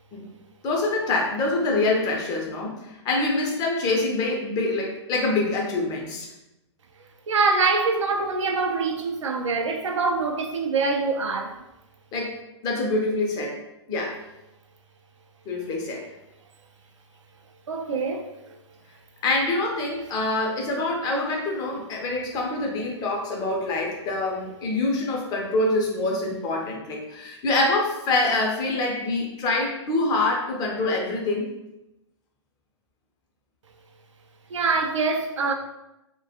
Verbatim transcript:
Those are the tra- those are the real treasures, no? And we miss them chasing big, big like like a big achievements. Yeah, life is not only about reaching somewhere, it's about noticing where you are. Like that's a beautifully said. Yeah, beautifully said. Okay. And you know, think uh, it's about. I would like to know uh, when it's come to the deep talks about life, the um, illusion of control is most important. Like, you ever fe- uh, feel like we try too hard to control everything? Yeah, I guess. Uh,